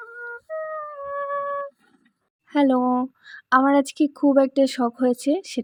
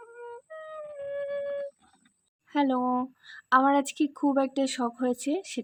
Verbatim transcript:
hello, আমার আজকে খুব একটা শখ হয়েছে সে